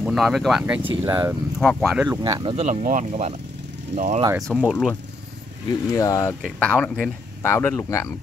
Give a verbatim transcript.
Muốn nói với các bạn, các anh chị là hoa quả đất lục ngạn nó rất là ngon các bạn ạ. Nó là cái số một luôn. Ví dụ như cái táo nó cũng thế này, táo đất lục ngạn